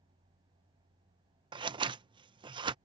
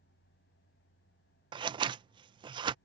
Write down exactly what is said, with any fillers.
(no speech)